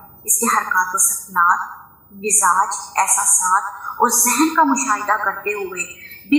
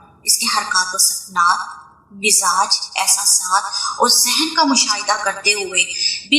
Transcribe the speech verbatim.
इसके हरकत व सकनात, मिजाज, एहसासात और जहन का मुशाहिदा करते हुए